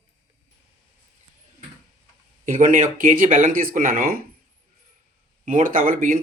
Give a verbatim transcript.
ఇదిగోండి, నేను ఒక కేజీ బెల్లం తీసుకున్నాను, మూడు తవల బియ్యం